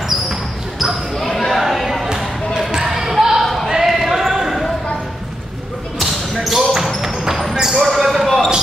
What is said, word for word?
Go. Go to the ball.